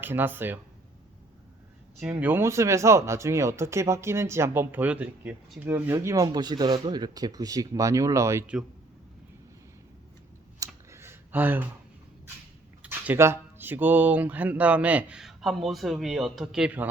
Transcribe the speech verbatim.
해놨어요. 지금 요 모습에서 나중에 어떻게 바뀌는지 한번 보여드릴게요. 지금 여기만 보시더라도 이렇게 부식 많이 올라와 있죠. 아유, 제가 시공한 다음에 한 모습이 어떻게 변화